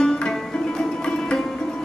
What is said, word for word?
(no speech)